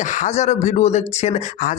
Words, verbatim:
হাজারো ভিডিও দেখছেন,